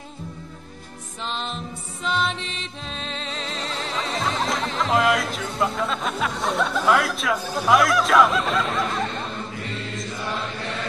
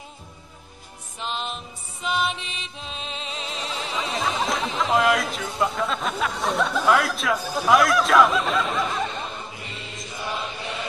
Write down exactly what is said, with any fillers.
Some sunny day. I hate you. I hate you. I hate you.